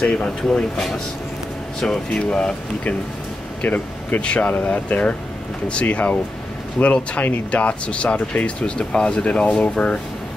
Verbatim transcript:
save on tooling costs. So if you uh, you can get a good shot of that there, you can see how little tiny dots of solder paste was deposited all over